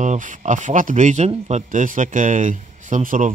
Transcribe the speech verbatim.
Uh, I forgot the reason, but there's like a some sort of